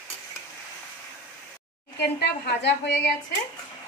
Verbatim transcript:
চিকেনটা ভাজা হয়ে গেছে,